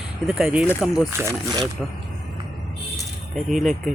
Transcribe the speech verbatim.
ഇത് കരിയില കമ്പോസ്റ്റാണ് എൻ്റെ കേട്ടോ. കരിയിലൊക്കെ